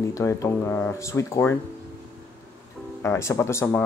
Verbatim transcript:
Dito itong uh, sweet corn. Uh, isa pa to sa mga